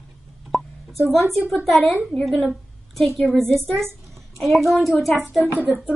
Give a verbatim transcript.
So once you put that in, you're going to take your resistors and you're going to attach them to the three